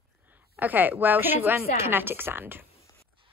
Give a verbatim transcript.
Okay, well, kinetic she went sand. kinetic sand.